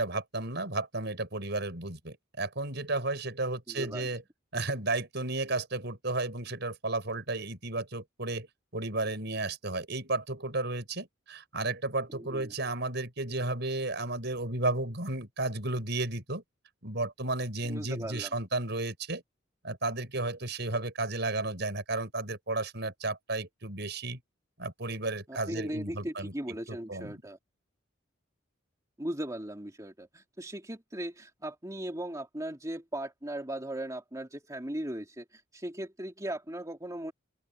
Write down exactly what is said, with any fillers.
ভাবতাম না। ভাবতাম এটা পরিবারের বুঝবে। এখন যেটা হয় সেটা হচ্ছে বুঝতে যে পারছি। দায়িত্ব নিয়ে কাজটা করতে হয় এবং সেটার ফলাফলটা ইতিবাচক করে পরিবারে নিয়ে আসতে হয়। এই পার্থক্যটা রয়েছে। আরেকটা পার্থক্য জি। রয়েছে আমাদেরকে যেভাবে আমাদের অভিভাবকগণ কাজগুলো দিয়ে দিত, বর্তমানে জেন বুঝতে জির যে পারলাম। সন্তান রয়েছে আ তাদেরকে হয়তো সেভাবে কাজে লাগানো যায় না। কারণ তাদের পড়াশোনার চাপটা একটু বেশি। আ পরিবারের আপনি কাজের কিন্তু এই দিক দিয়ে ইনভলভমেন্ট ঠিকই একটু বলেছেন কম। বিষয়টা। বুঝতে পারলাম বিষয়টা। তো সেক্ষেত্রে আপনি এবং আপনার যে পার্টনার বা ধরেন আপনার যে ফ্যামিলি রয়েছে, সেক্ষেত্রে কি আপনার কখনো মনে